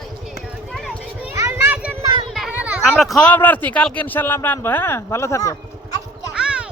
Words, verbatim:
আমরা খাওয়া প্রার্থী, কালকে ইনশাল্লাহ আমরা আনবো। হ্যাঁ, ভালো থাকো।